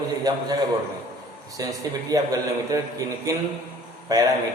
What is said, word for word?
exam पूछा गया board में, सेंसिटिविटी ऑफ गैल्वेनोमीटर किन किन पैरामीटर